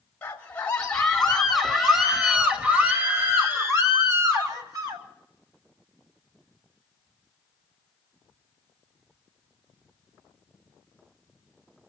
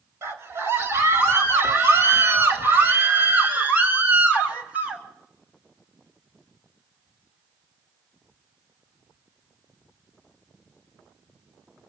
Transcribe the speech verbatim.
(no speech)